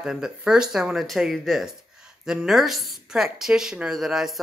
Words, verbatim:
But first I want to tell you this. The nurse practitioner that I saw